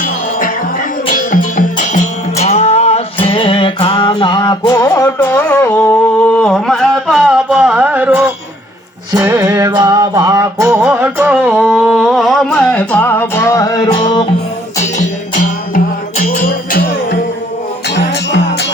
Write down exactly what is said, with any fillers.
खाना कोटो मैं बाबरो से बाबा कोटो मैं बाबरो